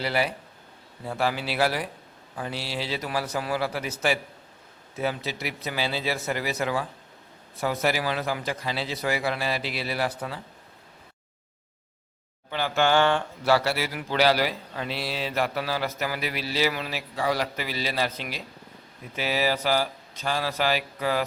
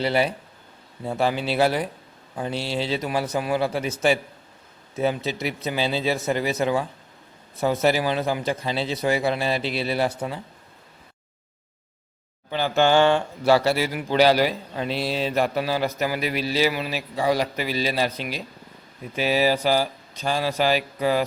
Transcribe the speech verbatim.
आहे. आता आम्ही निघालो आहे आणि हे जे तुम्हाला समोर आता दिसत आहेत ते आमचे ट्रिपचे मॅनेजर सर्वे सर्वा संसारी माणूस आमच्या खाण्याची सोय करण्यासाठी गेलेला असताना पण आता जाकादेवीतून पुढे आलो आहे आणि जाताना रस्त्यामध्ये विल्हे म्हणून एक गाव लागतं, विल्हे नारसिंगे. तिथे असा छान असा एक